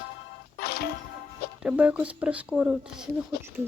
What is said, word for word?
Треба якось прискорюватися, я не хочу.